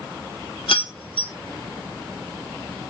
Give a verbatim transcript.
(no speech)